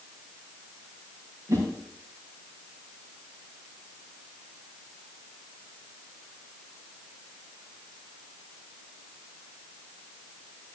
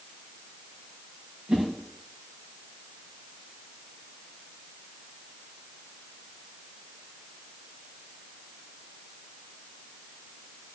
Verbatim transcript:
(no speech)